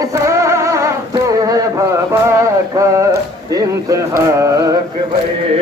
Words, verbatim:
बाबा का इंतहा